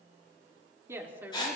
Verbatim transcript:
Yes, I read